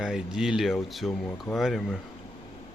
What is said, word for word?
Ідилія у цьому акваріумі.